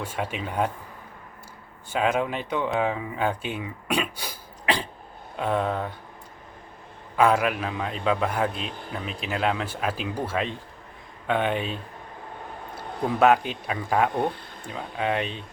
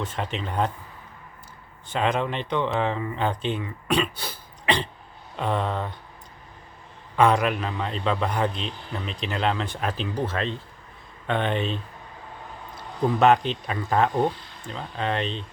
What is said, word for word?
Sa ating lahat, sa araw na ito ang aking uh, aral na maibabahagi na may kinalaman sa ating buhay ay kung bakit ang tao, di ba, ay